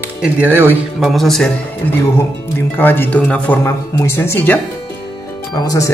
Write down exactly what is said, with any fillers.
El día de hoy vamos a hacer el dibujo de un caballito de una forma muy sencilla. Vamos a hacer